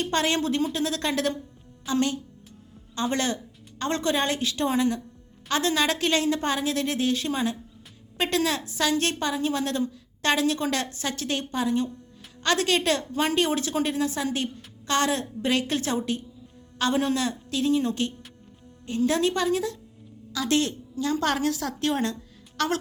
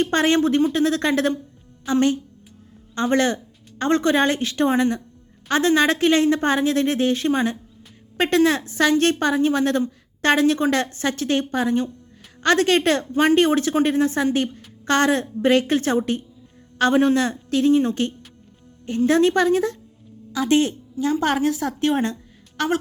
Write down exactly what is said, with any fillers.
പറയാൻ ബുദ്ധിമുട്ടുന്നത് കണ്ടതും അമ്മേ, അവള് അവൾക്കൊരാളെ ഇഷ്ടമാണെന്ന്, അത് നടക്കില്ല എന്ന് പറഞ്ഞതിൻ്റെ ദേഷ്യമാണ്. പെട്ടെന്ന് സഞ്ജയ് പറഞ്ഞു വന്നതും തടഞ്ഞുകൊണ്ട് സച്ചിദേവ് പറഞ്ഞു. അത് കേട്ട് വണ്ടി ഓടിച്ചുകൊണ്ടിരുന്ന സന്ദീപ് കാറ് ബ്രേക്കിൽ ചവിട്ടി. അവനൊന്ന് തിരിഞ്ഞു നോക്കി. എന്താ നീ പറഞ്ഞത്? അതെ, ഞാൻ പറഞ്ഞത് സത്യമാണ്. അവൾ